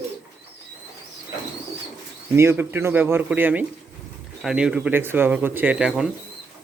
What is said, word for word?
নিওপেপটিনও ব্যবহার করি আমি, আর নিউট্রিপ্লেক্স ব্যবহার করছি এটা এখন।